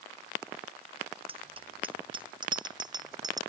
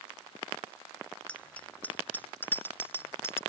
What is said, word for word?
(no speech)